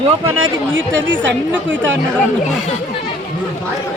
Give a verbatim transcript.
ಗೋಪನಾಗಿ ನೀರು ತಂದು ಸಣ್ಣ ಕುಯ್ತಾವ ನೋಡೋಣ.